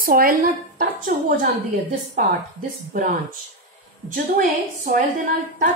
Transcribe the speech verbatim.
soil ਨਾਲ touch ਹੋ ਜਾਂਦੀ ਹੈ, ਦਿਸ ਪਾਰਟ, ਦਿਸ ਬ੍ਰਾਂਚ, ਜਦੋਂ ਇਹ ਸੋਇਲ ਦੇ ਨਾਲ ਟੱਚ